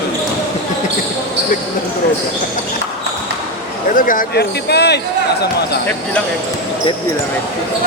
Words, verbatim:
Ito gago. thirty-five! Kasa mo sa? F G lang eh. F G lang eh.